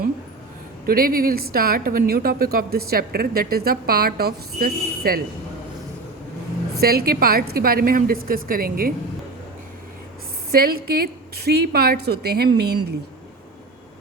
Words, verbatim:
Today we will start our new topic of this chapter, that is the part of the cell. Cell के parts के बारे में हम discuss करेंगे. Cell के थ्री पार्ट्स होते हैं मेनली.